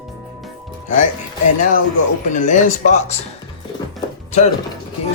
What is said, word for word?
Alright, and now we're gonna open the lens box. Turtle.